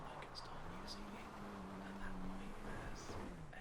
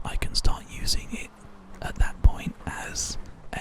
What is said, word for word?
I can start using it at that point as a